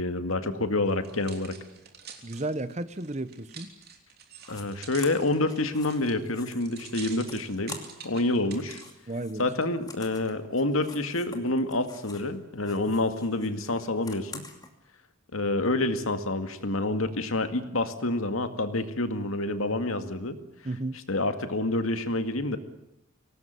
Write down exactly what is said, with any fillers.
Daha çok hobi olarak, genel olarak. Güzel ya. Kaç yıldır yapıyorsun? Ee, şöyle on dört yaşımdan beri yapıyorum. Şimdi işte yirmi dört yaşındayım. on yıl olmuş. Vay be. Zaten e, on dört yaşı bunun alt sınırı. Yani onun altında bir lisans alamıyorsun. Ee, öyle lisans almıştım ben on dört yaşıma ilk bastığım zaman, hatta bekliyordum bunu, beni babam yazdırdı. Hı hı. İşte artık on dört yaşıma gireyim de